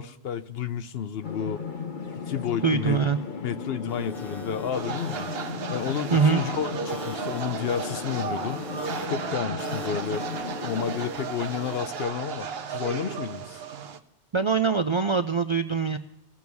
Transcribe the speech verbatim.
Belki duymuşsunuzdur bu iki boyutlu Duydum, me- Metroidvania türünde. Aa duydun mu? Yani onun ikinci o çıkmıştı. Onun D L C'sini oynuyordum. Çok beğenmiştim böyle. Normalde de pek oynayana rast gelmem ama. Siz oynamış mıydınız? Ben oynamadım ama adını duydum ya.